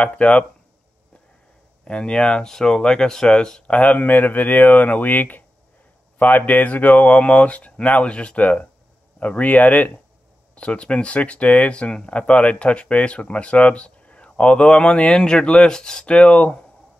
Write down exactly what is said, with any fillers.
backed up. And yeah, so like I says, I haven't made a video in a week, five days ago almost, and that was just a, a re-edit. So it's been six days, and I thought I'd touch base with my subs. Although I'm on the injured list still,